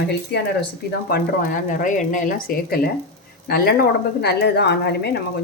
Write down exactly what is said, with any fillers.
ஹெல்த்தியான ரெசிபி தான் பண்ணுறோம், அதனால் நிறைய எண்ணெயெல்லாம் சேர்க்கலை. நல்லெண்ணெய் உடம்புக்கு நல்லது தான், ஆனாலுமே நம்ம கொஞ்சம்